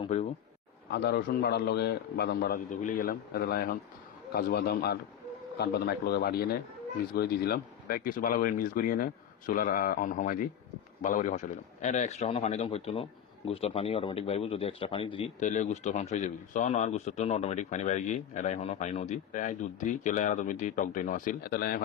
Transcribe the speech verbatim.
পড়ব আদা রসুন বাড়ার লগে বাদাম বাড়া দিতে ভুলে গেলাম এতলা এখন কাজু বাদাম আর কাঠবাদাম এক লগে বাড়িয়ে এনে মিক্স করে দিয়ে দিলাম ব্যাগ কিছু ভালো করে মিক্স করিয়ে এনে চুলার অন সময় দিই ভালো করে হসে দিলাম এটা এক্সট্রা কোনো পানি দম হইতো গুস্তর পানি অটোমেটিক বাইব যদি এক্সট্রা পানি দিই তাহলে গুস্ত ফাংস হয়ে যাবি সন আর গুস্তর অটোমেটিক পানি বাইরে গিয়ে এটা এখনো পানি নদী দুধ দিই কেলে আর তুমি টক দই ন আছিল এটা